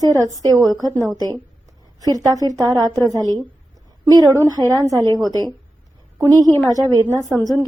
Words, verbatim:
ते रस्ते ओळखत नव्हते. फिरता फिरता रात्र झाली. मी रडून हैराण झाले होते. कुणीही माझ्या वेदना समजून